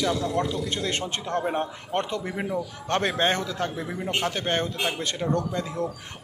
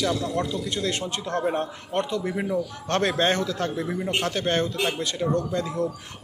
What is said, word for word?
আপনার অর্থ কিছুতেই সঞ্চিত হবে না, অর্থ বিভিন্নভাবে ব্যয় হতে থাকবে, বিভিন্ন খাতে ব্যয় হতে থাকবে, সেটা রোগ ব্যাধি হোক